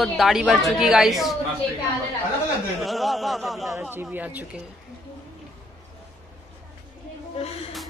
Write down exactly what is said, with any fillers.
दाढ़ी बढ़ चुकी गाइस, भी आ चुके हैं।